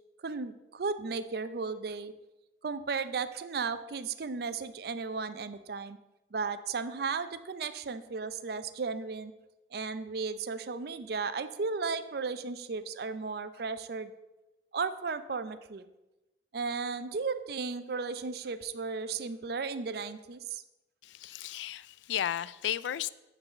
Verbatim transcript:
could, could make your whole day. Compare that to now, kids can message anyone anytime, but somehow the connection feels less genuine. And with social media, I feel like relationships are more pressured or performative. And do you think relationships were simpler in the nineties? Yeah, they were